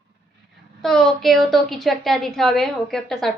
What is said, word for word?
তো ওকেও তো কিছু একটা দিতে হবে, ওকে একটা